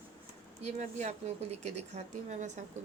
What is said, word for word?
ये मैं भी आप लोगों को लिख के दिखाती हूँ। मैं बस आपको